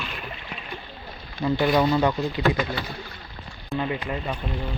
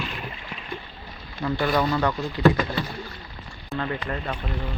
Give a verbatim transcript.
नंतर जाऊन दाखवतो किती पडले. पुन्हा भेटलाय दाखवतो.